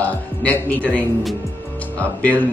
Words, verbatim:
uh, net metering uh, bill